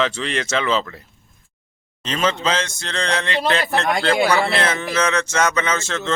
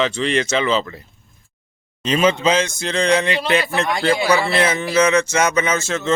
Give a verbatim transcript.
જોઈએ ચાલો આપણે હિંમતભાઈ સિરોયાની ટેકનિક પેપરની અંદર ચા બનાવશે.